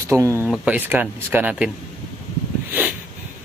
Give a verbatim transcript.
Gustong magpa-scan, scan natin.